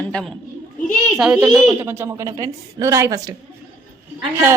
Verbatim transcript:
అంటాము చదువుతుంటే కొంచెం కొంచెం ఓకేనా ఫ్రెండ్స్ నువ్వు రాయి ఫస్ట్